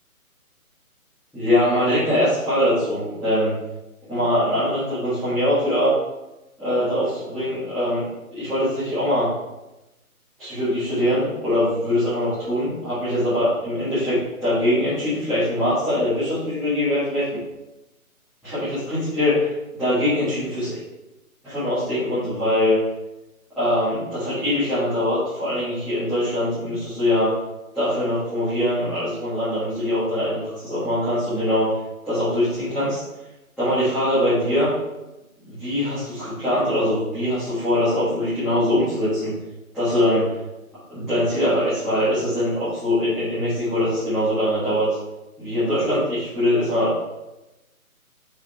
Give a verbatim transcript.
Ja, man legt ja erst Fall dazu. Ähm, um mal einen anderen Hintergrund von mir auch wieder äh, drauf zu bringen. Ähm, ich wollte tatsächlich auch mal Psychologie studieren oder würde es immer noch tun, habe mich jetzt aber im Endeffekt dagegen entschieden. Vielleicht ein Master in der Wirtschaftspsychologie wäre vielleicht. Ich habe mich jetzt prinzipiell dagegen entschieden, Physik. Schon aus dem Grund, weil ähm, das halt ewig lange dauert. Vor allen Dingen hier in Deutschland müsstest du ja dafür noch promovieren und alles drum und dran, damit du hier auch deine eigene Praxis aufmachen kannst und genau das auch durchziehen kannst. Da mal die Frage bei dir, wie hast du es geplant oder so, wie hast du vor, das auch wirklich genau so umzusetzen, dass du dann dein Ziel erreichst, weil ist es denn auch so in, in, in Mexiko, dass es genauso lange dauert wie hier in Deutschland? Ich würde jetzt mal